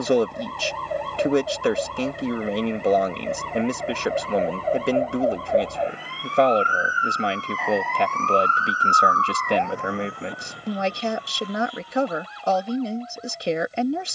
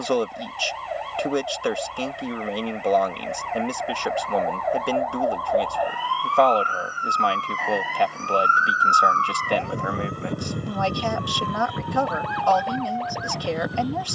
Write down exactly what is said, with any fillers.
of each, to which their scanty remaining belongings and Miss Bishop's woman had been duly transferred. He followed her, his mind too full of Captain Blood to be concerned just then with her movements. My cat should not recover. All he needs is care and nursing.